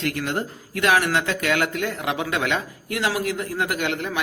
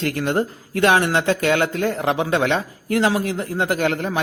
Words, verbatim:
ഇരിക്കുന്നത്. ഇതാണ് ഇന്നത്തെ കേരളത്തിലെ റബ്ബറിന്റെ വില. ഇനി നമുക്ക് ഇന്നത്തെ കേരളത്തിലെ